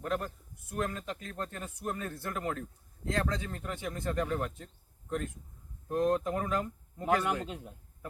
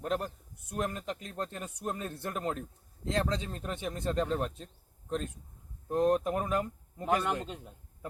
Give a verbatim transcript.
બરાબર, શું એમને તકલીફ હતી અને શું એમને રિઝલ્ટ મળ્યું એ આપણા જે મિત્ર છે એમની સાથે આપણે વાતચીત કરીશું. તો તમારું નામ? મુકેશભાઈ.